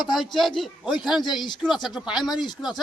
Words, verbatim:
কথা হচ্ছে যে ওইখানে যে স্কুল আছে, একটা প্রাইমারি স্কুল আছে,